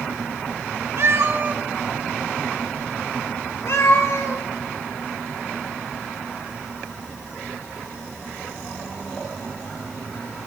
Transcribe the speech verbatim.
(no speech)